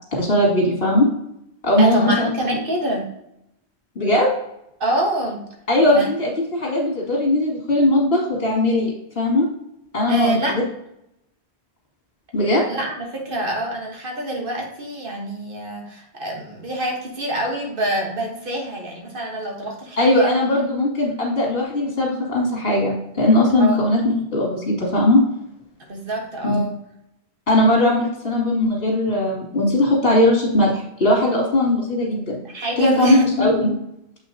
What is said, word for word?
عشان اكبري فاهمه، او آه، طب ما انا مثلا. كمان كده. بجد. اه ايوه بس انت يعني اكيد في حاجات بتقدري ان انت تدخلي المطبخ وتعملي فاهمه. انا آه ما لا بجد. بجد. لا على فكرة اه انا لحد دلوقتي يعني آه، آه، في حاجات كتير قوي ب- بنساها، يعني مثلا انا لو طبخت ايوه الحاجة. انا برضو ممكن ابدا لوحدي بس انا بخاف انسى حاجه لان اصلا اه المكونات مش بتبقى بسيطه فاهمه. بالظبط اه. انا مره عملت سينابون من غير، ونسيت احط عليه رشه ملح اللي هو حاجه اصلا بسيطه جدا. حاجة طلعت طعمه وحش قوي.